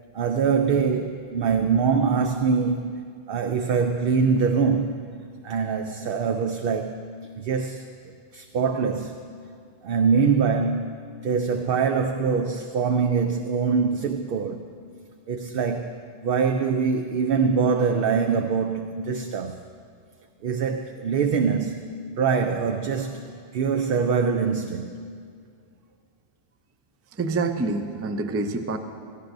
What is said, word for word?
Other day, my mom asked me uh, if I cleaned the room, and I, s- I was like, yes, spotless. And meanwhile, there's a pile of clothes forming its own zip code. It's like, why do we even bother lying about this stuff? Is it laziness, pride, or just pure survival instinct? Exactly, and the crazy part.